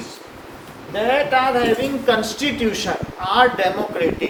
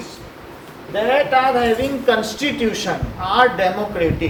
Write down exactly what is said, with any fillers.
that are having constitution are democratic.